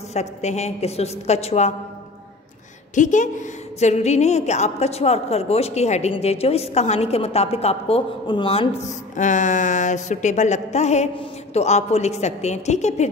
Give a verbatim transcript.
सकते हैं कि सुस्त कछुआ, ठीक है। ज़रूरी नहीं है कि आप कछुआ और खरगोश की हेडिंग दे, जो इस कहानी के मुताबिक आपको उन्वान सुटेबल लगता है तो आप वो लिख सकते हैं, ठीक है। फिर